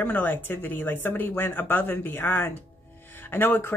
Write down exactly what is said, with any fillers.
criminal activity. Like somebody went above and beyond. I know it